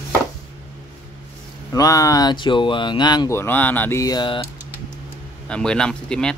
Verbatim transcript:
Loa chiều ngang của loa là đi mười lăm xăng ti mét.